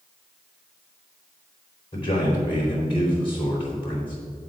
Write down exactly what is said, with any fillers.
The giant made him give the sword to the prince.